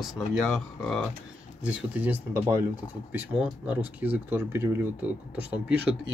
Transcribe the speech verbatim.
в сыновьях. Здесь вот единственное добавили вот это вот письмо на русский язык, тоже перевели вот то, что он пишет.